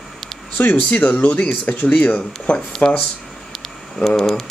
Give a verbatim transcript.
So you see the loading is actually uh, quite fast. Uh,